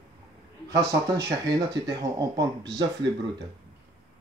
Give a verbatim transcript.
خاصة شاحنات يطيحوا اون بونط بزاف في لي بروتال.